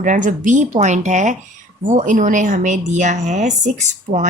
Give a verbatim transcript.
जो B point है वो इन्होंने हमें दिया है सिक्स पॉइंट